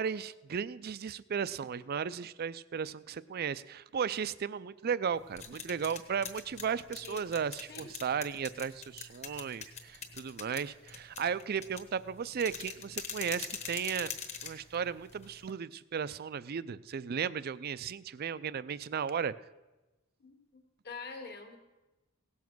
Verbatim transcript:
grandes de superação, as maiores histórias de superação que você conhece. Pô, achei esse tema muito legal, cara. Muito legal para motivar as pessoas a se esforçarem, ir atrás dos seus sonhos, tudo mais. Aí eu queria perguntar para você, quem que você conhece que tenha uma história muito absurda de superação na vida? Você lembra de alguém assim? Te vem alguém na mente na hora? Ah, eu lembro.